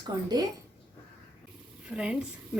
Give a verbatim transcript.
తీసుకోండి ఫ్రెండ్స్.